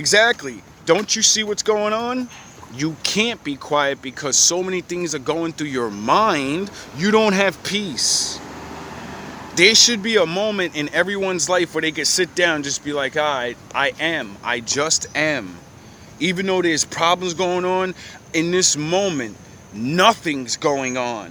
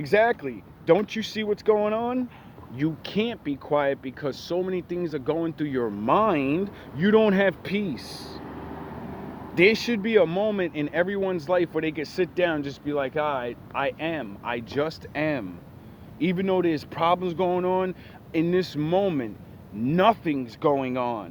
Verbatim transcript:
Exactly. Don't you see what's going on? You can't be quiet because so many things are going through your mind. You don't have peace. There should be a moment in everyone's life where they can sit down and just be like, all right, I am. I just am. Even though there's problems going on, in this moment, nothing's going on.